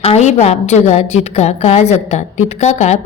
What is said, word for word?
आई बाप जगात जितका काळ जगतात तितका काळ